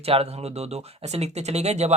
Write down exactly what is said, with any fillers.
चार दशमलव दो दो ऐसे लिखते चले गए। जब